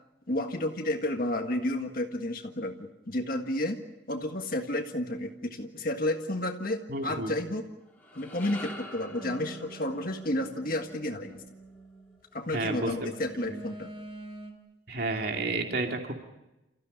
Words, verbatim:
Walkie talkie টাইপের বা রেডিওর মতো একটা জিনিস সাথে রাখবে, যেটা দিয়ে অন্তত স্যাটেলাইট ফোন থাকে কিছু, স্যাটেলাইট ফোন রাখলে আর যাই হোক মানে কমিউনিকেট করতে পারবো যে আমি সর্বশেষ এই রাস্তা দিয়ে আসতে গিয়ে হারিয়ে গেছি। আপনার কি হ্যাঁ মতামত বুঝতে এই স্যাটেলাইট ফোনটা? হ্যাঁ হ্যাঁ এটা এটা খুব